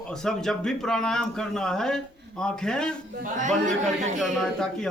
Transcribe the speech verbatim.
सब जब भी प्राणायाम करना है आंखें बंद करके करना है ताकि